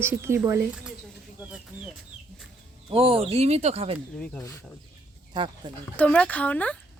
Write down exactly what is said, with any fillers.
সে কি বলে ও রিমি তো খাবে না, রিমি খাবে না, থাক তাহলে তোমরা খাও না।